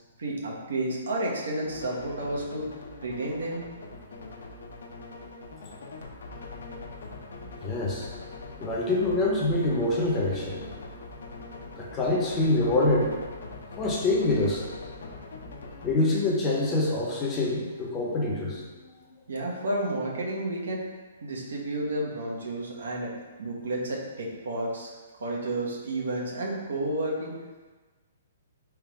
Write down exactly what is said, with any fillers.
free upgrades, or external support hours to retain them? Yes, loyalty programs build emotional connection. The clients feel rewarded for staying with us, reducing the chances of switching to competitors. Yeah, for marketing, we can distribute the brochures and booklets at tech parks, colleges, events, and co working.